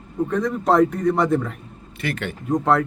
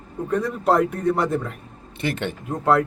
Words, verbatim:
ਉਹ ਕਹਿੰਦੇ ਵੀ ਪਾਰਟੀ ਦੇ ਮਾਧਿਅਮ ਰਾਹੀਂ, ਠੀਕ ਹੈ, ਜੋ ਪਾਰਟੀ